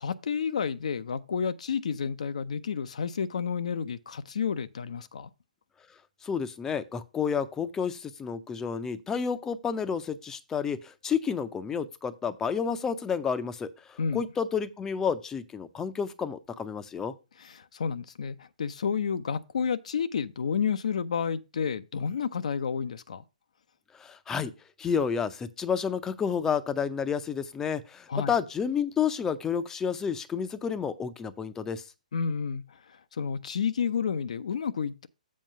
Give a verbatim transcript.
家庭以外で学校や地域全体ができる再生可能エネルギー活用例ってありますか？そうですね。学校や公共施設の屋上に太陽光パネルを設置したり、地域のゴミを使ったバイオマス発電があります。うん、こういった取り組みは地域の環境負荷も高めますよ。そうなんですね。で、そういう学校や地域で導入する場合って、どんな課題が多いんですか？はい。費用や設置場所の確保が課題になりやすいですね。まはい。た、住民同士が協力しやすい仕組み作りも大きなポイントです。うんうん。その地域ぐるみでうまくいった